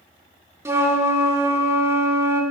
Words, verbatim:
(no speech)